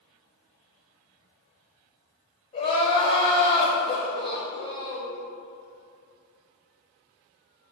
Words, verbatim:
(no speech)